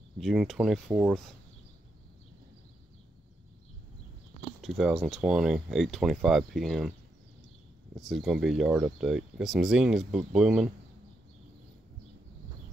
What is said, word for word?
June twenty-fourth, two thousand twenty, eight twenty-five p m This is going to be a yard update. Got some zinnias blooming.